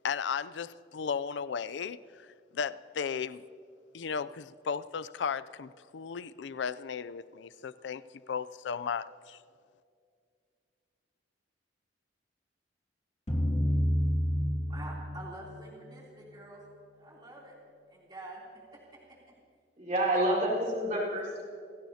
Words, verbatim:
And I'm just blown away that they, you know, because both those cards completely resonated with me. So thank you both so much. Wow, I love synchronicity, girls. I love it. And guys. Yeah, I love that this was our first